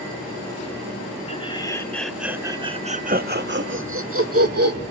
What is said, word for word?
(no speech)